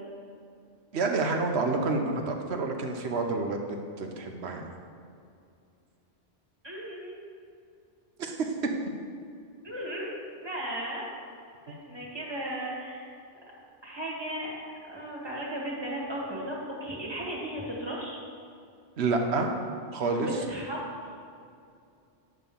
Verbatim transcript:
يعني حاجة متعلقة بالبنات أكتر، ولكن في بعض الولاد بت... بتحبها يعني. إحنا كده حاجة آه، متعلقة بالبنات أكتر. طب أوكي، الحاجة دي هي بتترش؟ لأ خالص. بتتحط؟